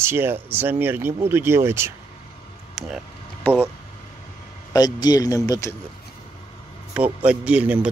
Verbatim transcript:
Я замер не буду делать по отдельным, по отдельным